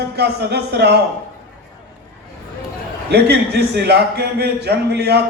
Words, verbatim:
का सदस्य रहा हूं, लेकिन जिस इलाके में जन्म लिया